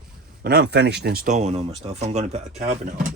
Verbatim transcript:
When I'm finished installing all my stuff, I'm going to put a cabinet up